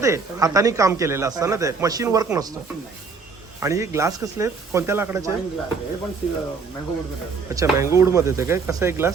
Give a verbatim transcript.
ते हाताने काम केलेलं असतं ना, ते मशीन वर्क नसतं. आणि हे ग्लास कसले आहेत, कोणत्या लाकडाचे? अच्छा, मँगो वूड मध्ये. काय कसं आहे ग्लास?